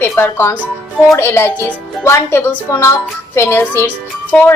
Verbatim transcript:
peppercorns, four elaches, one tablespoon of fennel seeds, four